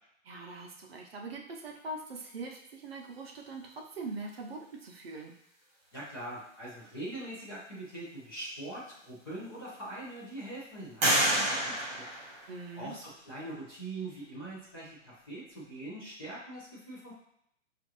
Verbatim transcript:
Ja, da hast du recht. Aber gibt es etwas, das hilft, sich in der Großstadt dann trotzdem mehr verbunden zu fühlen? Ja klar, also regelmäßige Aktivitäten wie Sport, Gruppen oder Vereine, die helfen langfristig im Sport. Auch Hm. so kleine Routinen wie immer ins gleiche Café zu gehen, stärken das Gefühl von